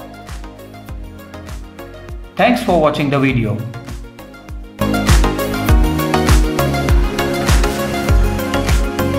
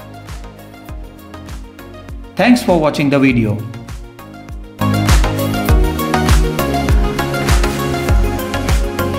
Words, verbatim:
Thanks for watching the video.